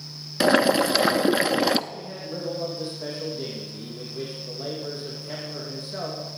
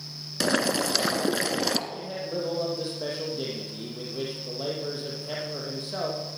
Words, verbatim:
He had little of the special dignity with which the labors of Kepler himself